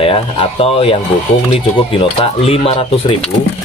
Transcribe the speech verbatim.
ya, atau yang dukung ini cukup di nota lima ratus ribu.